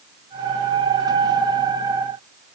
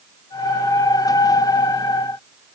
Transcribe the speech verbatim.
(no speech)